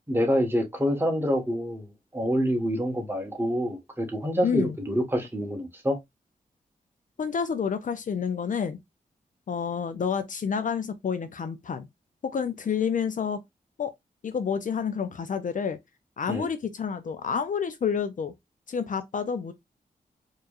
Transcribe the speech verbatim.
내가 이제 그런 사람들하고 어울리고 이런 거 말고 그래도 혼자서 이렇게 음, 노력할 수 있는 건 없어? 혼자서 노력할 수 있는 거는, 어, 너가 지나가면서 보이는 간판, 혹은 들리면서, 어, 이거 뭐지 하는 그런 가사들을 응. 아무리 귀찮아도, 아무리 졸려도, 지금 바빠도